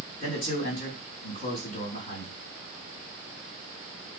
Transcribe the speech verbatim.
Then the two entered and closed the door behind them.